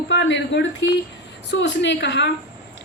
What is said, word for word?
निर्गुण थी। सो उसने कहा,